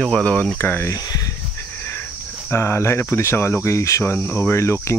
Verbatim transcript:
Yung karon kay uh, lahat na po di siyang location overlooking